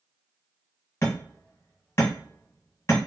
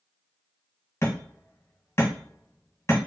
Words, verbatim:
(no speech)